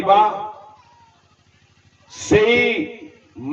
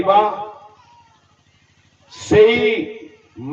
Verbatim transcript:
ସେହି